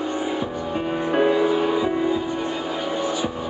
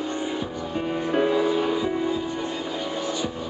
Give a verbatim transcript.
(no speech)